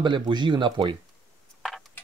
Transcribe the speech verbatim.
ambele bujii înapoi.